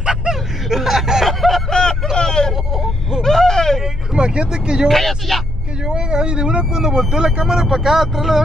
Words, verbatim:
Imagínate que yo vaya, que yo vaya ahí de una cuando voltee la cámara para acá, atrás la